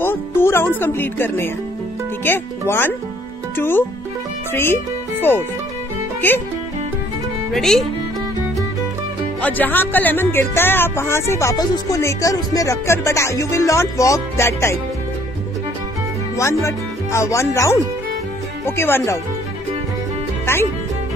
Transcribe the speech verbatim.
तो two rounds complete करने हैं, ठीक है। One two three four, okay, ready. और जहां आपका लेमन गिरता है आप वहां से वापस उसको लेकर उसमें रखकर, but you will not walk that time. One one round, okay, one round time.